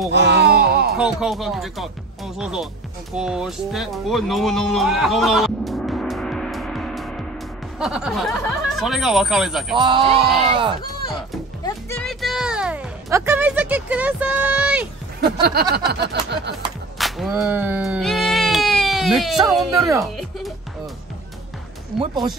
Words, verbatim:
こう顔顔かけて顔、そうそう、こうしておい飲む飲む飲む飲む飲む。それがわかめ酒。ああ、すごい。やってみたい。わかめ酒ください。めっちゃ飲んでるやん。もう一杯欲しい。